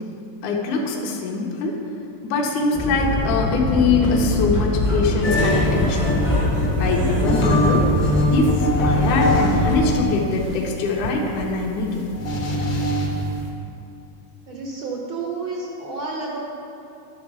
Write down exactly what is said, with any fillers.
It looks simple, but seems like uh, it needs so much patience and attention. I even wonder if I had managed to get the texture right when I make it. Risotto is all about